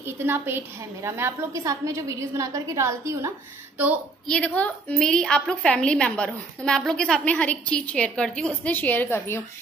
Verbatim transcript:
इतना पेट है मेरा। मैं आप लोग के साथ में जो वीडियोस बना करके डालती हूँ ना, तो ये देखो मेरी आप लोग फैमिली मेंबर हो, तो मैं आप लोग के साथ में हर एक चीज़ शेयर करती हूँ, इसलिए शेयर कर रही हूँ।